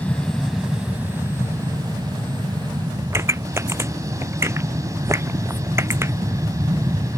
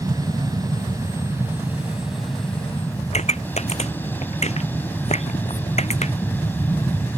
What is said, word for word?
(no speech)